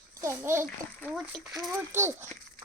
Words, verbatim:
Select Pooty Pooty.